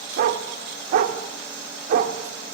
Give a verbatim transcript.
(no speech)